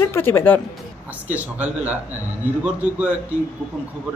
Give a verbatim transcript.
প্রতিবেদন। আজকে সকালবেলা নির্ভরযোগ্য একটি গোপন খবর